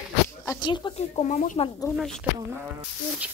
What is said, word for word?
Aquí es para que comamos McDonald's, pero no.